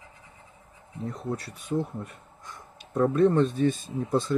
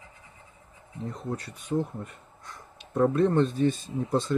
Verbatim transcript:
Не хочет сохнуть. Проблема здесь непосредственно